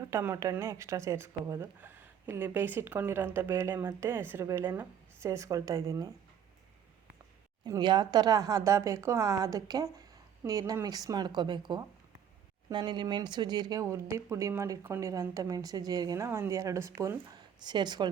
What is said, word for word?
ಟೊಮೊಟೊನೇ extra ಸೇರಿಸ್ಕೋಬೋದು. ಇಲ್ಲಿ ಬೇಯಿಸಿಟ್ಕೊಂಡಿರೋಂಥ ಬೇಳೆ ಮತ್ತು ಹೆಸರು ಬೇಳೆನೂ ಸೇರಿಸ್ಕೊಳ್ತಾ ಇದ್ದೀನಿ. ನಿಮ್ಗೆ ಯಾವ ಥರ ಹದ ಬೇಕೋ ಅದಕ್ಕೆ ನೀರನ್ನ ಮಿಕ್ಸ್ ಮಾಡ್ಕೋಬೇಕು. ನಾನಿಲ್ಲಿ ಮೆಣಸು ಜೀರಿಗೆ ಹುರಿದು ಪುಡಿ ಮಾಡಿ ಇಟ್ಕೊಂಡಿರೋಂಥ ಮೆಣಸು ಜೀರಿಗೆನ ಒಂದು ಎರಡು ಸ್ಪೂನ್ ಸೇರಿಸ್ಕೊಳ್ತೀನಿ.